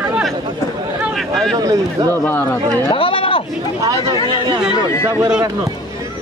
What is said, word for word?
आइजोले दिन्छ ल बाह्र त यार हिसाब गरेर राख्नु